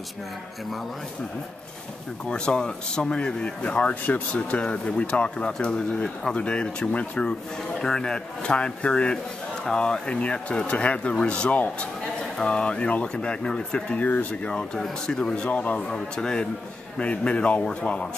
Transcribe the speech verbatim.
in my life. Mm-hmm. Of course, uh, so many of the, the hardships that uh, that we talked about the other day, other day that you went through during that time period, uh, and yet to, to have the result, uh, you know, looking back nearly fifty years ago, to see the result of, of it today, it made made it all worthwhile, I'm sure.